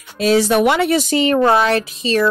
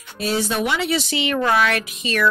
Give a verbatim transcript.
is the one that you see right here